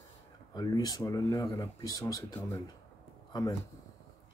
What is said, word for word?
À lui soit l'honneur et la puissance éternelle. Amen.